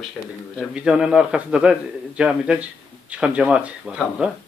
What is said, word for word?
Hoş geldiniz hocam. Videonun arkasında da camiden çıkan cemaat var. Tamam. Burada.